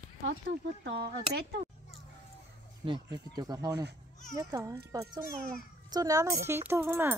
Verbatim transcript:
có tu bút to ở bé tu nè cái tiểu cả lau nè nhớ cả bỏ chung vào là chung nó là khí thôi mà